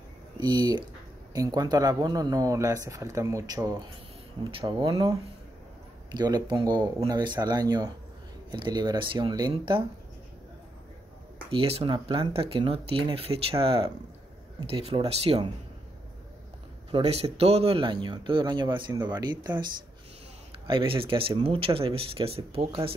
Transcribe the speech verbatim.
Y en cuanto al abono, no le hace falta mucho, mucho abono. Yo le pongo una vez al año el de liberación lenta. Y es una planta que no tiene fecha de floración. Florece todo el año. Todo el año va haciendo varitas. Hay veces que hace muchas, hay veces que hace pocas.